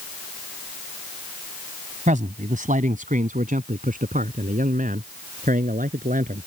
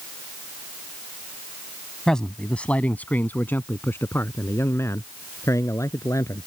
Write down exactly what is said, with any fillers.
Presently, the sliding screens were gently pushed apart, and a young man, carrying a lighted lantern,